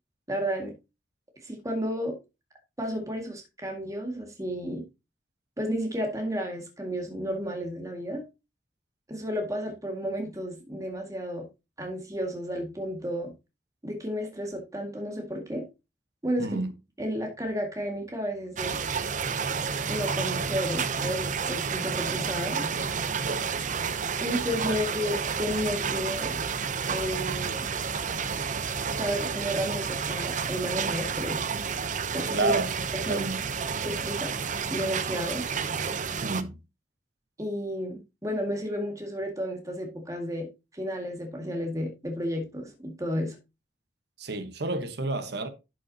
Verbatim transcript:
La verdad, sí, cuando paso por esos cambios así, pues ni siquiera tan graves, cambios normales de la vida, suelo pasar por momentos demasiado ansiosos al punto de que me estreso tanto, no sé por qué. Bueno, es que Mm, en la carga académica a veces es no tan chévere, a veces es un poco pesada. Entonces, tenía que em, saber cómo herramientas para el manejo de estrés, porque soy una claro, persona que se estresa demasiado. mm, Y bueno, me sirve mucho sobre todo en estas épocas de finales, de parciales, de, de proyectos y todo eso. sí, yo lo que suelo hacer